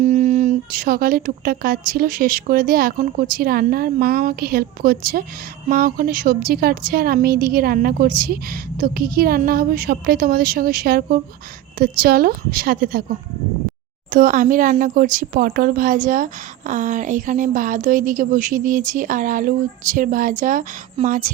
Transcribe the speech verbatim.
সকালে টুকটাক কাজ ছিল শেষ করে দিয়ে এখন করছি রান্না। আর মা আমাকে হেল্প করছে, মা ওখানে সবজি কাটছে আর আমি এইদিকে রান্না করছি। তো কি কি রান্না হবে সবটাই তোমাদের সঙ্গে শেয়ার করব, তো চলো সাথে থাকো। তো আমি রান্না করছি পটল ভাজা, আর এখানে ভাতও এইদিকে বসিয়ে দিয়েছি, আর আলু উচ্ছের ভাজা, মাছ